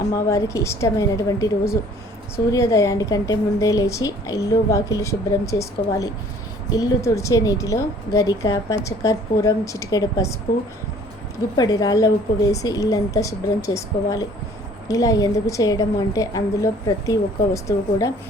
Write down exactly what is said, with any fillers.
అమ్మవారికి ఇష్టమైనటువంటి రోజు. సూర్యోదయానికంటే ముందే లేచి ఇల్లు వాకిలు శుభ్రం చేసుకోవాలి. ఇల్లు తుడిచే నీటిలో గరిక, పచ్చకర్పూరం, చిటికెడు పసుపు, గుప్పడి రాళ్ళ ఉప్పు వేసి ఇల్లంతా శుభ్రం చేసుకోవాలి. ఇలా ఎందుకు చేయడం అంటే అందులో ప్రతి ఒక్క వస్తువు కూడా